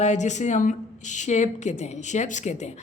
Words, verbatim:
जिसे हम शेप कहते हैं, शेप्स कहते हैं।